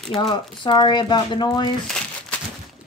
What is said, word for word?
Y'all, sorry about the noise.